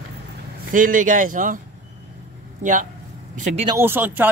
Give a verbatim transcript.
Sili guys, oh. Ya, bisag di na uso ang